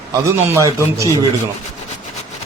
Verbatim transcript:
അത് നന്നായിട്ടും ചീവി എടുക്കണം.